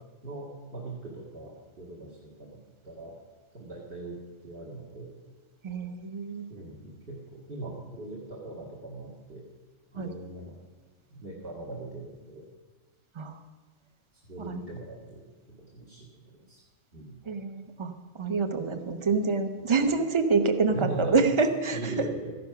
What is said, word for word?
の、まあ、ビッグとかヨドバシとかだったら、多分大体売ってあるので、へえ。うん、結構、今、プロジェクターコーナーとかもあって、いはい。ろんなメーカーのが出てるので、あ、それで見てもらうと結構楽しいと思います。うん、えー、あ、ありがとうございます。全然、全然ついていけてなかったのでいえいえ